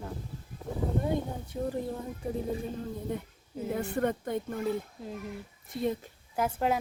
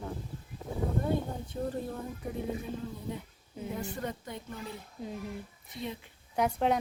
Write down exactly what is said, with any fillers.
ಇನ್ನೊಂದು ಚೂರು ಇವಾಗ ತಡಿಲಿಲ್ಲ ನೋಡಿ ಇದು ಹಸಿರು ಹತ್ತೈತೆ ನೋಡಿ ಸಿಗಕ್ಕೆ ದಾಸವಾಳ